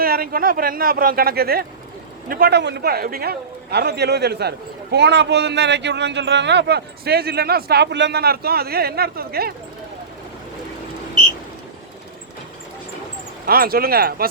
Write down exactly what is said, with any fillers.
இறங்கிக்கோனா அப்புறம் என்ன அப்புறம் கணக்கு இது நிப்பாட்டா நிப்பா எப்படிங்க அறுநூத்தி எழுபத்தி ஏழு சார் போனா போதும் தான் இறக்கி விடுறேன்னு சொல்றாங்கன்னா அப்போ ஸ்டேஜ் இல்லைன்னா ஸ்டாப் இல்லைன்னு தானே அர்த்தம். அதுக்கு என்ன அர்த்தம் அதுக்கு? ஆ சொல்லுங்க.